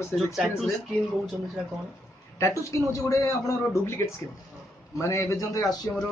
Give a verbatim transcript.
tattoo skin कहउछन सेटा कोन tattoo skin होची गोटे आपनर डुप्लीकेट स्किन माने एबे जंते आसी हमर